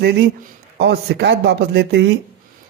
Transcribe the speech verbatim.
ले ली और शिकायत वापस लेते ही